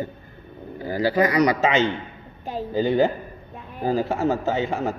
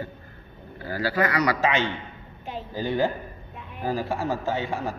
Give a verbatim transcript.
là khác ăn mặt tay để lưu đấy là khác ăn mặt tay khác mặt